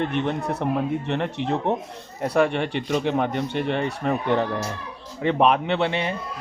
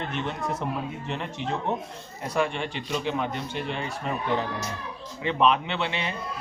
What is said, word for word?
जीवन से संबंधित जो है ना चीज़ों को ऐसा जो है चित्रों के माध्यम से जो है इसमें उकेरा गया है और ये बाद में बने हैं।